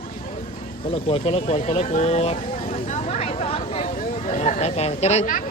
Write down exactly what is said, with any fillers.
คนละขวดคนละขวดคนละขวดไปไปจะได้